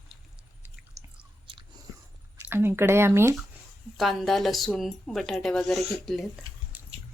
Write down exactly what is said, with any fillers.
आणि इकडे आम्ही कांदा लसूण बटाटे वगैरे घेतलेत.